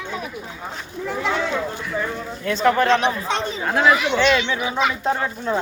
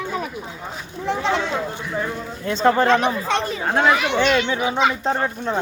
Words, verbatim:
వేసుకోపోయి అన్నం అన్నం వేసుకో మీరు రెండు రెండు ఇస్తారు పెట్టుకున్నారా